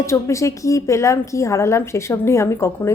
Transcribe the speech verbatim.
চব্বিশে কি পেলাম কি হারালাম সেসব নিয়ে আমি কখনোই